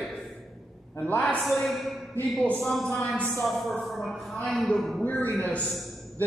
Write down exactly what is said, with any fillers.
And lastly, people sometimes suffer from a kind of weariness